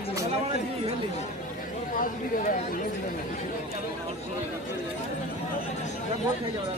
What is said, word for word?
बहुत